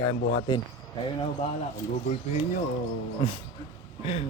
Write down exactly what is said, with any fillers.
Kaya buhatin. Kayo na bahala kung gugulpihin nyo o